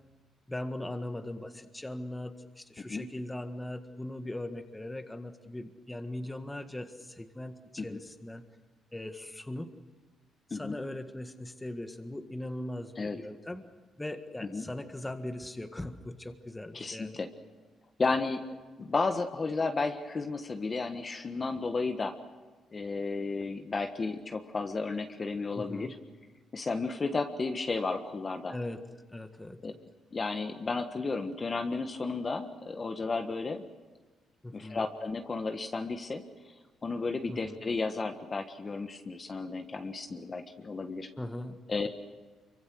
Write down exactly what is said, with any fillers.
Ben bunu anlamadım, basitçe anlat, işte şu Hı hı. şekilde anlat, bunu bir örnek vererek anlat gibi yani milyonlarca segment Hı hı. içerisinden, eee, sunup Hı hı. sana öğretmesini isteyebilirsin. Bu inanılmaz bir Evet. yöntem ve Hı yani hı. sana kızan birisi yok. Bu çok güzel bir şey yani. Kesinlikle. Yani, bazı hocalar belki kızmasa bile, hani, şundan dolayı da, eee, belki çok fazla örnek veremiyor Hı hı. olabilir. Mesela müfredat diye bir şey var okullarda. Evet, evet, evet, Eee, evet. yani, ben hatırlıyorum dönemlerin sonunda, eee, hocalar, böyle, Hı hı. müfredatta ne konular işlendiyse onu, böyle, Hı bir hı. deftere yazardı. Belki görmüşsündür, sana da denk gelmişsindir belki, olabilir. Hı hı. Eee